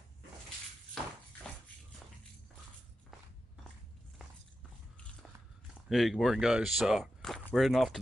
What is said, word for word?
Hey, good morning, guys. Uh, we're heading off to